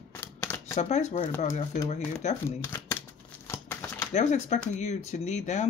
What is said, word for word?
Somebody's worried about it, I feel right here. Definitely. They was expecting you to need them